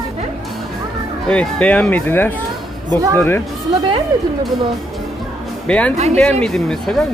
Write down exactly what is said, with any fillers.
Evet, beğenmediler botları. Sıla, Sıla beğenmedin mi bunu? Beğendin mi, beğenmedin mi? Söyler misin?